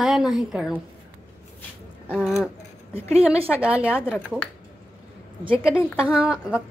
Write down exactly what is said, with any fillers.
आया ना है करणो। हिकिड़ी हमेशह ॻाल्हि यादि रखो, जेकॾहिं तव्हां वक़्तु